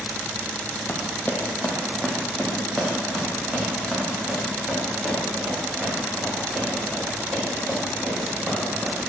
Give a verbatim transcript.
(no speech)